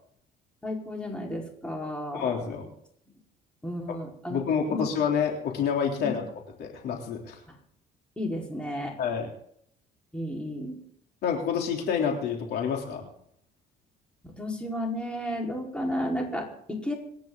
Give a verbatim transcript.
最高じゃないですそうなんか。ですよ。うん、あの、僕も今年はね、沖縄行きたいなとうん、思ってて、夏。あ、いいですね。はい。いい、いい。なんか今年行きたいなっていうところありますか？今年はね、どうかな、なんか、行け